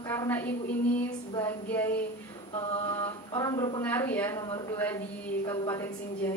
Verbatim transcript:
Karena ibu ini sebagai uh, orang berpengaruh ya, nomor dua di Kabupaten Sinjai.